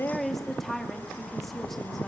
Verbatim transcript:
Where is the tyrant who conceals himself?